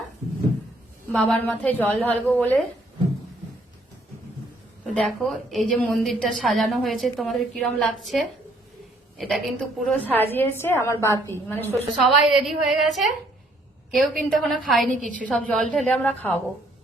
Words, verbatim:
বাবার মাথায় জল ঢালবো বলে। তো দেখো এই যে মন্দিরটা সাজানো হয়েছে, তোমাদের কিরম লাগছে? এটা কিন্তু পুরো সাজিয়েছে আমার বাপি, মানে সবাই রেডি হয়ে গেছে, কেউ কিন্তু এখনো খায়নি কিছু, সব জল ঢেলে আমরা খাবো।